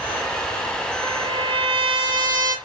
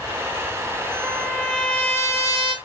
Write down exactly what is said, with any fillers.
(no speech)